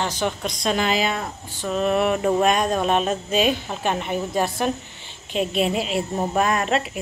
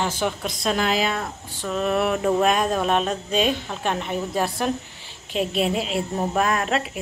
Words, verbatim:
soo karsanaya soo dhawaada walaalade halkaan waxay u diyaarsan keegeen ciid mubaarak.